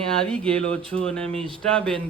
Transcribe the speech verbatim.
આવી ગયેલો છું અને મિષ્ટાબેન